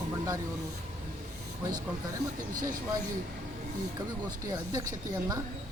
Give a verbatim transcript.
ಭಂಡಾರಿಯವರು ವಹಿಸ್ಕೊಳ್ತಾರೆ ಮತ್ತು ವಿಶೇಷವಾಗಿ ಈ ಕವಿಗೋಷ್ಠಿಯ ಅಧ್ಯಕ್ಷತೆಯನ್ನು